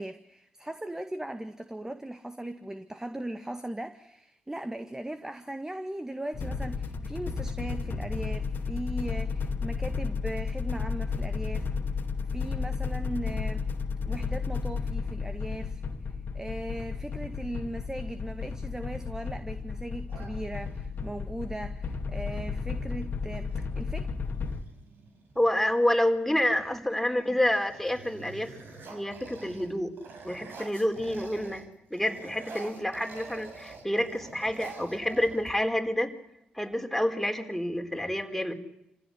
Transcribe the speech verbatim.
الأرياف. بس حاسة دلوقتي بعد التطورات اللي حصلت والتحضر اللي حصل ده، لأ بقت الأرياف أحسن. يعني دلوقتي مثلا في مستشفيات في الأرياف، في مكاتب خدمة عامة في الأرياف، في مثلا وحدات مطافي في الأرياف. آه، فكرة المساجد ما بقتش زوايا صغيرة، لأ بقت مساجد كبيرة موجودة. آه، فكرة آه، الفكرة هو هو لو جينا اصلا اهم ميزه هتلاقيها في الارياف هي فكره الهدوء. يعني حته الهدوء دي مهمه بجد. حته ان انت لو حد مثلا بيركز في حاجه او بيحب رتم الحياه الهادي ده هيتبسط قوي في العيشه في, ال- في الارياف جامد.